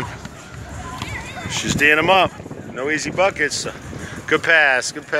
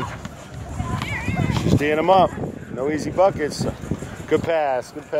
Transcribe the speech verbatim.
She's teeing them up. No easy buckets. Good pass. Good pass.